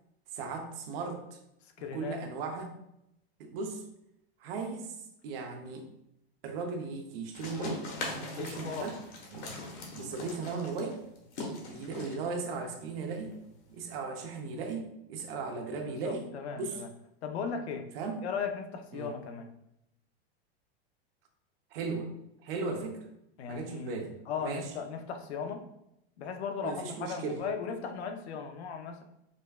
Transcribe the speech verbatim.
ساعات سمارت بكل سكرينات. انواعها. بص، عايز يعني الراجل يجي يشتري موبايل يستخدم نوع الموبايل، يلاقي اللي هو يسأل على سكرين يلاقي، يسأل على شحن يلاقي، يسأل على جراب يلاقي. تمام بص تمام. طب بقول لك ايه، فاهم؟ ايه رايك نفتح صيانه كمان؟ حلوه حلوه الفكره، ما يعني جاتش في بالي. اه ماشي، نفتح صيانه بحيث برضه لو مفيش حصل حاجه على مشكله. الموبايل، ونفتح نوعين صيانه، نوع مثلا